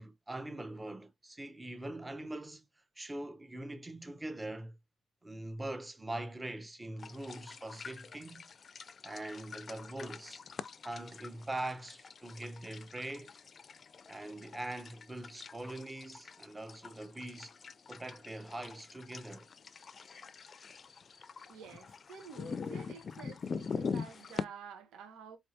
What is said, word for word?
animal world. See, even animals show unity together. Mm, Birds migrate in groups for safety, and the wolves hunt in packs to get their prey, and the ant builds colonies, and also the bees protect their hives together. Yes, then nature itself teaches us that uh, how